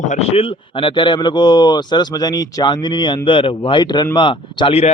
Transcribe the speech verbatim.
હર્ષિલ અને અત્યારે અમે લોકો સરસ મજાની ચાંદનીની અંદર વ્હાઇટ રનમાં ચાલી રહ્યા